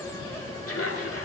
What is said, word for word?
(no speech)